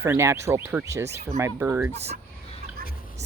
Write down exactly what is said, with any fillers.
for natural perches for my birds.